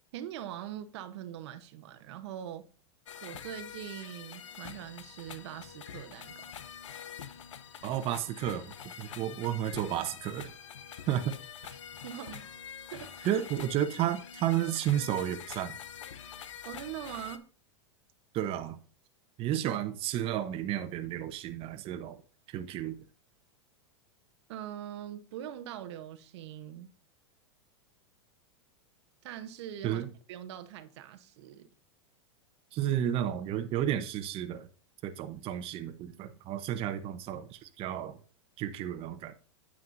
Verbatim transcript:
甜点我好像大部分都蛮喜欢，然后我最近蛮喜欢吃巴斯克蛋糕。哦，巴斯克，我我很会做巴斯克的。因为我觉得他他是亲手友善。哦，真的吗？对啊，你是喜欢吃那种里面有点流心的，还是那种 Q Q 的？嗯，不用到流心，但是好像就是不用到太扎实。就是那种有有点湿湿的这种中心的部分，然后剩下的地方稍微就是比较 Q Q 的那种感觉。